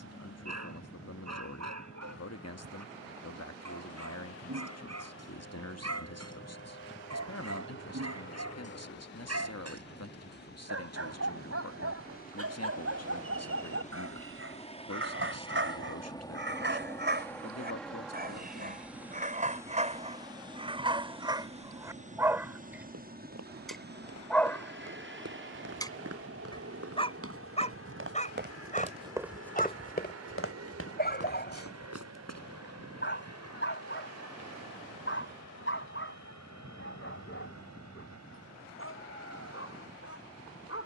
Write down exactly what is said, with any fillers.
Untrue fans, the Liberal majority, vote against them, go back to his admiring constituents, to his dinners and his toasts. His paramount interest in his canvases necessarily prevented him from sitting to his junior partner, the example which Lincoln celebrated in Newton. Those exercised devotion to their profession will give up towards political.